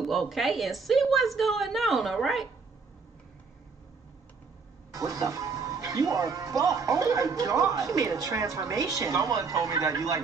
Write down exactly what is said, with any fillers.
okay, and see what's going on, all right? What's up? You are fucked. Oh my god. You made a transformation. Someone told me that you like